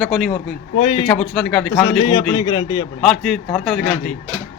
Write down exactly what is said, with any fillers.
ਕੋਈ ਨਹੀਂ ਹੋਰ ਕੋਈ ਕੋਈ ਪਿੱਛਾ ਪੁੱਛ ਤਾਂ ਨਹੀਂ ਕਰਦੀ, ਖੰਗ ਦੀ ਖੂਨ ਦੀ ਆਪਣੀ ਗਾਰੰਟੀ ਆਪਣੀ ਹਰ ਚੀਜ਼ ਹਰ ਤਰ੍ਹਾਂ ਦੀ ਗਾਰੰਟੀ।